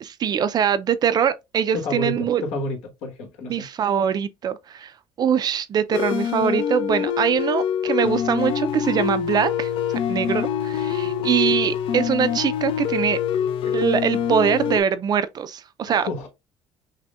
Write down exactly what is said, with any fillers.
Sí, o sea, de terror, Tu ellos tienen favorito, muy... tu favorito, por ejemplo, no Mi sé. favorito. Ush, de terror, mi favorito. Bueno, hay uno que me gusta mucho que se llama Black, o sea, negro. Y es una chica que tiene la- el poder de ver muertos. O sea, Uf,